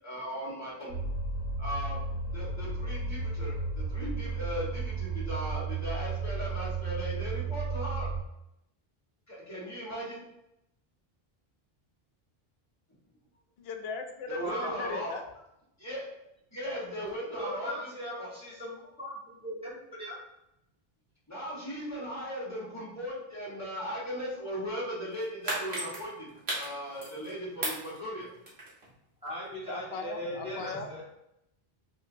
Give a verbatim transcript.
uh, on my own. Uh, the the three debater, the three deb- uh, deputy with uh, with the S P L M, S P L A, they report to her. C- can you imagine? You're the S P L M They went to her secretariat, huh? office. Yeah, yes, they went to her Well, office. Uh, she's a more powerful than anybody else. now she even higher than Kunpoch and uh, Agnes or whoever the lady that was appointed, uh, the lady from Equatoria. I bet I did Apaya, it. Apaya,